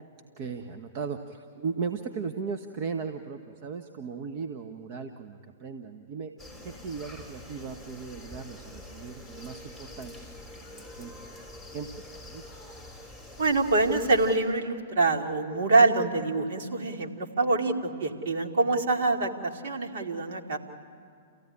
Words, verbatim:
Ok, anotado. M- Me gusta que los niños creen algo propio, ¿sabes? Como un libro o mural con lo que aprendan. Dime, ¿qué actividad recreativa puede ayudarlos a definir más que importante siempre ejemplos, ¿sabes? Bueno, pueden hacer un libro ilustrado o un mural donde dibujen sus ejemplos favoritos y escriban cómo esas adaptaciones ayudan a Carlos.